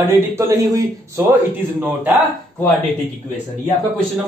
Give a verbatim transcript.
Quadratic तो नहीं हुई, so it is not a quadratic equation. ये आपका क्वेश्चन